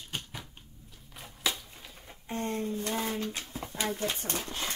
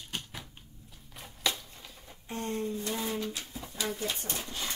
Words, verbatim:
And then I get some